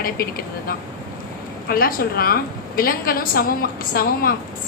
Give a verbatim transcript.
கடைபிடிக்கிறது தான். அல்லாஹ் சொல்றான், விலங்குகளும் சமமா சமமா